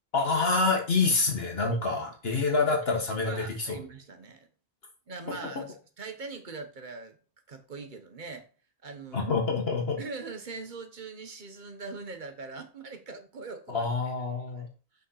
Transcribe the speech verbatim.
ああ、いいっすね。なんか、映画だったらサメが出てきそう。はありましたね。なまあ、タイタニックだったらかっこいいけどね。あの、戦争中に沈んだ船だからあんまりかっこよくはない。ああ、